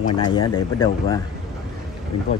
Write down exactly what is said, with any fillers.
Ngoài này để bắt đầu mình coi